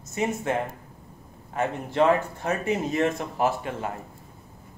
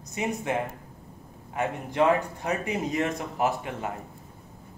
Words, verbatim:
Since then, I've enjoyed thirteen years of hostel life.